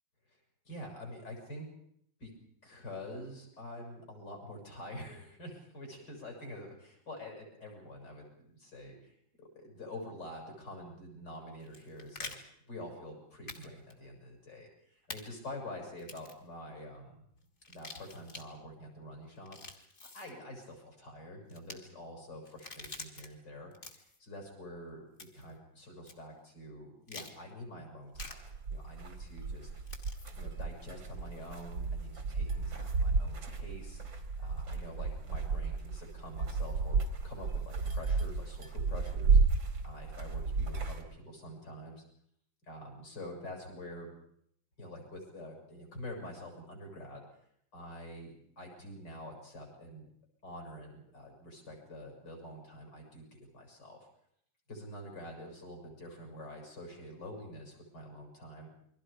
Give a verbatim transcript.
Yeah, I mean, I think because I'm a lot more tired, which is I think, uh, well, and and everyone, I would say, uh, the overlap, the common denominator here is, like, we all feel pretty drained at the end of the day. I mean, despite what I say about my, um that part-time job working at the running shop, I I still feel tired, you know, there's also frustrations here and there. So that's where it kind of circles back to, yeah, I need my alone time. You know, I need to just, you know, digest on my own. I need to take things at my own pace. Uh, I know, like, my brain can succumb myself or come up with, like, pressures, like social pressures, uh, if I were to be with other people sometimes. Um, so that's where, you know, like with, uh, you know, compared to myself in undergrad, I I do now accept and honor and uh, respect the the alone time I do give myself. Because in undergrad, it was a little bit different where I associated loneliness with my alone time.